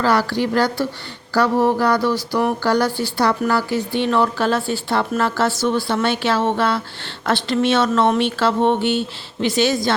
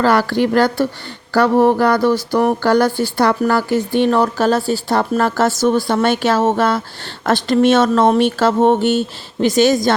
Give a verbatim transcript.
और आखिरी व्रत कब होगा दोस्तों, कलश स्थापना किस दिन और कलश स्थापना का शुभ समय क्या होगा, अष्टमी और नवमी कब होगी, विशेष